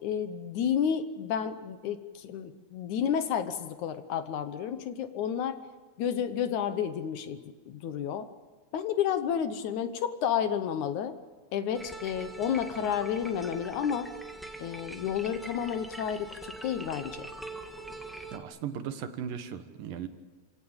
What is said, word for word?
e, dini ben e, dinime saygısızlık olarak adlandırıyorum. Çünkü onlar göz, göz ardı edilmiş ed- duruyor. Ben de biraz böyle düşünüyorum. Yani çok da ayrılmamalı. Evet, e, onunla karar verilmemeli ama e, yolları tamamen iki ayrı kutup değil bence. Ya aslında burada sakınca şu. Yani